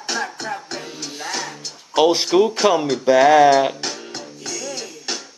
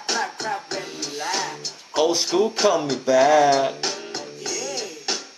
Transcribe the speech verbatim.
Old school coming back.